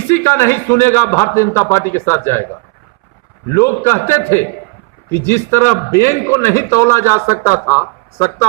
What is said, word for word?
किसी का नहीं सुनेगा, भारतीय जनता पार्टी के साथ जाएगा। लोग कहते थे कि जिस तरह बैंक को नहीं तौला जा सकता था सकता